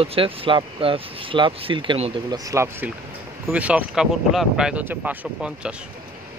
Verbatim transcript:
হচ্ছে slab slab সিল্কের মধ্যে, এগুলো স্ল্যাব সিল্ক, খুবই সফট কাপড়গুলো। আর প্রাইস হচ্ছে পাঁচশো পঞ্চাশ।